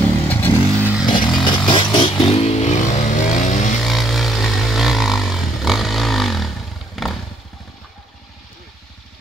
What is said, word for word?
(no speech)